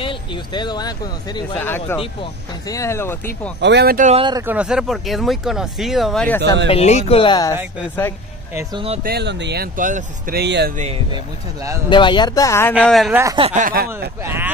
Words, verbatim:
Y ustedes lo van a conocer igual. Exacto. El logotipo. Te enseñas el logotipo. Obviamente lo van a reconocer porque es muy conocido, Mario, hasta en películas. Exacto. Exacto. Es un hotel donde llegan todas las estrellas de, de muchos lados. ¿De Vallarta? Ah, no, ¿verdad? Ah, vamos después. Ah.